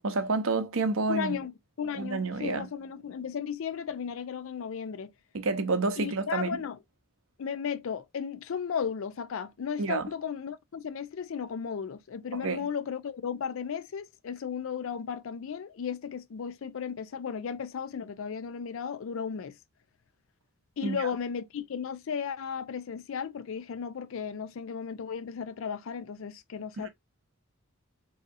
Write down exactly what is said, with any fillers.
O sea, ¿cuánto tiempo Un año, en un un año, año sí, más ya? o menos. Empecé en diciembre, terminaré creo que en noviembre. ¿Y qué tipo? ¿Dos Y ciclos ya, también? bueno, me meto en, son módulos acá, no es Ya, tanto con, no es con semestres, sino con módulos. El primer ok. módulo creo que duró un par de meses, el segundo dura un par también, y este que voy, estoy por empezar, bueno, ya he empezado, sino que todavía no lo he mirado, dura un mes. Y luego Ya, me metí que no sea presencial, porque dije no, porque no sé en qué momento voy a empezar a trabajar, entonces que no sea